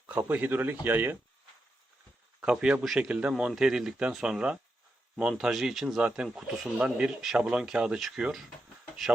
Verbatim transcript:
kapı hidrolik yayı kapıya bu şekilde monte edildikten sonra montajı için zaten kutusundan bir şablon kağıdı çıkıyor.